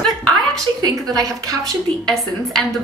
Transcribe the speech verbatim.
But I actually think that I have captured the essence and the